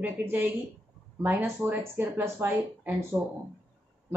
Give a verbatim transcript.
Bracket जाएगी minus four x square plus five and so on.